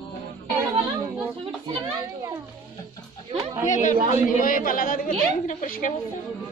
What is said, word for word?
পালাদা দিবে পরিষ্কার